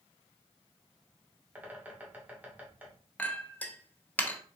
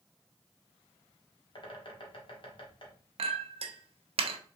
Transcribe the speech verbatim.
(no speech)